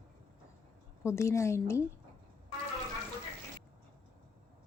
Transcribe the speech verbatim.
పుదీనా అండి,